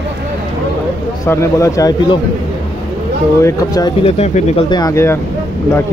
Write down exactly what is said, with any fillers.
Sir ने बोला चाय पी लो, तो एक कप चाय पी लेते हैं फिर निकलते हैं आगे यार। बाकी